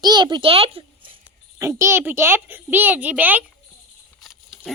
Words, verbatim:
T A P tape, T A P tape, B A G bag,